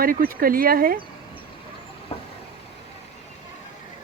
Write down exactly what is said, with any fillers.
हमारी कुछ कलियां है।